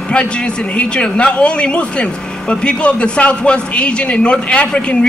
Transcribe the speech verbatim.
prejudice and hatred of not only Muslims, but people of the Southwest Asian and North African